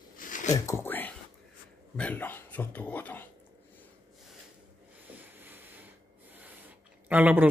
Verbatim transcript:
Ecco qui, bello, sottovuoto. Alla prossima.